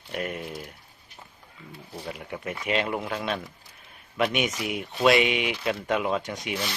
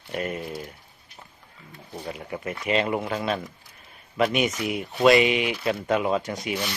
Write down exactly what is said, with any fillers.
เออปลูกกันแล้วก็ไปแทงลงทั้งนั้นบัดนี้สิคุยกันตลอดจังซี่มัน